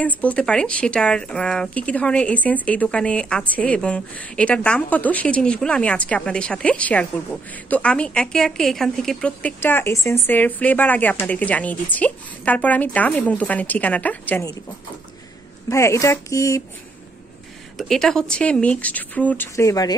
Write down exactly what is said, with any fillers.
Essence বলতে পারেন সেটার কি কি ধরনের এসেন্স এই দোকানে আছে এবং এটার দাম কত সেই জিনিসগুলো আমি আজকে আপনাদের সাথে শেয়ার করব। তো আমি একে একে এখান থেকে প্রত্যেকটা এসেন্সের ফ্লেভার আগে আপনাদেরকে জানিয়ে দিচ্ছি, তারপর আমি দাম এবং দোকানের ঠিকানাটা জানিয়ে দিব। ভাইয়া এটা কি? তো এটা হচ্ছে মিক্সড ফ্রুট ফ্লেভারের